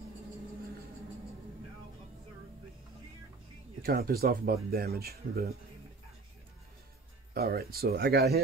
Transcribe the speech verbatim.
Kind of pissed off about the damage, but all right. So I got him.